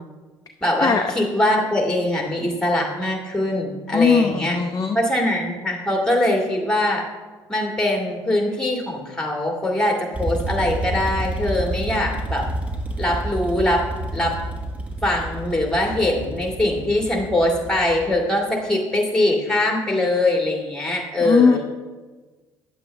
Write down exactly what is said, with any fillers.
แบบว่าคิดแต่ว่าตัวเองอ่ะมีอิสระมากขึ้นอะอืไรอย่างเงี้ยเพราะมฉะนั้นค่ะเขาก็เลยคิดว่ามันเป็นพื้นที่ของเขาเขาอยากจะโพสต์อะไรก็ได้เธอไม่อยากแบบรับรู้รับรับฟังหรือว่าเห็นในสิ่งที่ฉันโพสต์ไปเธอก็สคิปไปสิข้ามไปเลยอะไรอย่างเงี้ยเอออืม